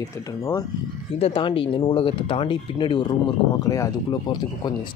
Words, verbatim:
எடுத்துகிட்டு இருந்தோம். இதை தாண்டி இந்த நூலகத்தை தாண்டி பின்னாடி ஒரு ரூம் இருக்கும் மக்களே. அதுக்குள்ளே போகிறதுக்கு கொஞ்சம்